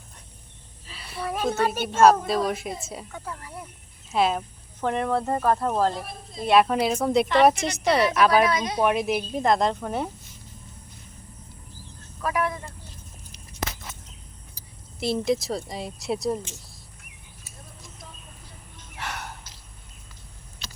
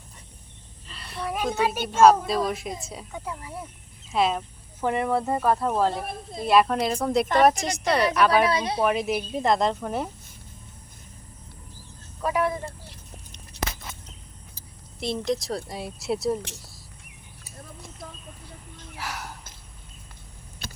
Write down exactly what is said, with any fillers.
পুতুল কি ভাবতে বসেছে। হ্যাঁ, ফোনের মধ্যে কথা বলে। তুই এখন এরকম দেখতে পাচ্ছিস তো, আবার পরে দেখবি দাদার ফোনে। কটা বাজে দেখ? তিনটে ছেচল্লিশ।